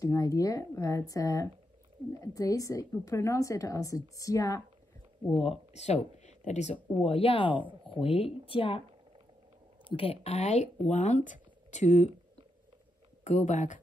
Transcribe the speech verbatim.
interesting idea, but uh, this you pronounce it as 家我 so that is 我要回家 okay I want to go back